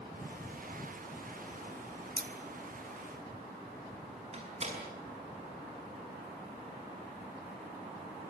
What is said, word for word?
(no speech)